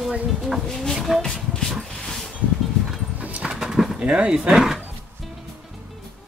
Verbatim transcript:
Wasn't eating anything? Yeah, you think?